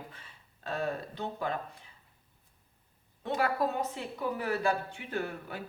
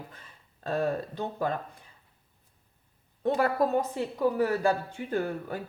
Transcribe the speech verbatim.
Euh, donc voilà. On va commencer comme d'habitude, une